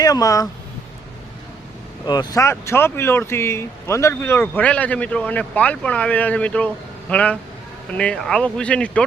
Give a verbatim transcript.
એમાં સાત છ પિલોરથી પંદર પિલોર ભરેલા છે મિત્રો, અને પાલ પણ આવેલા છે મિત્રો ઘણા, અને આવક વિશેની